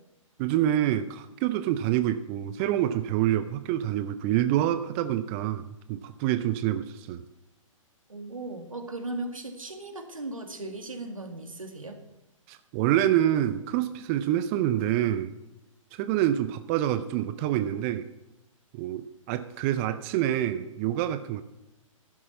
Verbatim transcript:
요즘에 학교도 좀 다니고 있고, 새로운 걸 좀 배우려고 학교도 다니고 있고, 일도 하, 하다 보니까 좀 바쁘게 좀 지내고 있었어요. 오, 어, 그러면 혹시 취미 같은 거 즐기시는 건 있으세요? 원래는 크로스핏을 좀 했었는데, 최근에는 좀 바빠져가지고 좀 못하고 있는데, 뭐, 아, 그래서 아침에 요가 같은 거